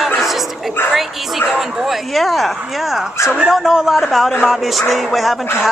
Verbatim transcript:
He's just a great, easygoing boy. Yeah, yeah. So we don't know a lot about him, obviously. We haven't had